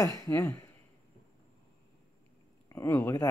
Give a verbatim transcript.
Yeah. Oh, look at that.